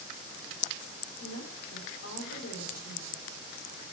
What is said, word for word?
Note the alteration.